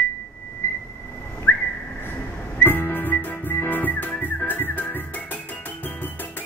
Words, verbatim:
(no speech)